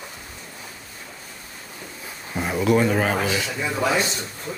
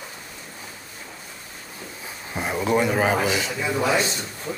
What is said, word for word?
Alright, we'll go in the right way.